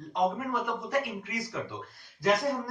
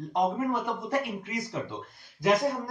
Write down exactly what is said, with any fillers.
Augment मतलब होता है इंक्रीज कर दो। जैसे हमने